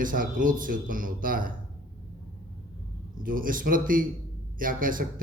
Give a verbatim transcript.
ऐसा क्रोध से उत्पन्न होता है जो स्मृति या कह सकते